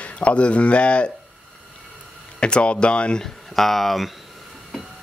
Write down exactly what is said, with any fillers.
Other than that, it's all done. Um,